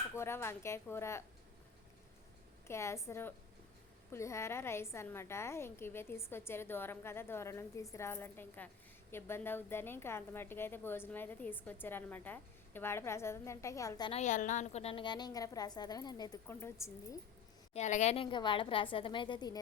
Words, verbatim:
కూర, వంకాయ కూర, కేసరు, పులిహోర, రైస్ అనమాట. ఇంక ఇవే తీసుకొచ్చారు. దూరం కదా, దూరం నుంచి తీసుకురావాలంటే ఇంకా ఇబ్బంది అవుద్దని ఇంకా అంత మట్టిగా అయితే భోజనం అయితే తీసుకొచ్చారనమాట. ఇవాళ ప్రసాదం తింటాకి వెళ్తానో వెళ్ళను అనుకున్నాను, కానీ ఇంకా ప్రసాదమే నన్ను ఎత్తుక్కుంటూ వచ్చింది. ఎలాగైనా ఇంకా వాళ్ళ ప్రసాదం అయితే తినే